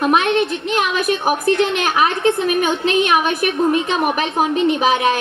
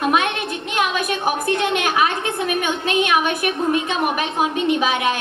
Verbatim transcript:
हमारे लिए जितनी आवश्यक ऑक्सीजन है, आज के समय में उतनी ही आवश्यक भूमिका मोबाइल फोन भी निभा रहा है।